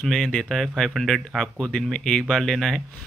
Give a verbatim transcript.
में देता है फाइव हंड्रेड आपको दिन में एक बार लेना है।